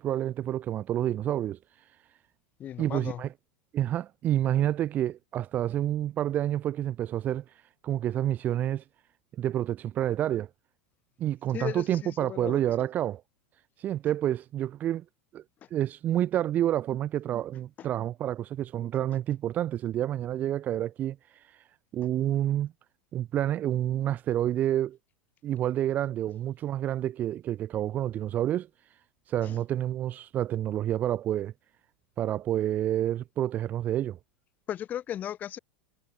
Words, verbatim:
probablemente fue lo que mató a los dinosaurios. Y no Y pues pasó. ima- ajá, imagínate que hasta hace un par de años fue que se empezó a hacer como que esas misiones de protección planetaria y con Sí, de tanto hecho sí tiempo para supe la poderlo llevar a noticia. cabo. Sí, entonces pues yo creo que es muy tardío la forma en que tra- trabajamos para cosas que son realmente importantes. El día de mañana llega a caer aquí un, un, plane- un asteroide igual de grande o mucho más grande que, que el que acabó con los dinosaurios. O sea, no tenemos la tecnología para poder, para poder protegernos de ello. Pues yo creo que en dado caso